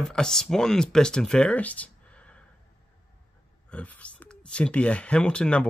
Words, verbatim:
A Swans Best and Fairest of Cynthia Hamilton, number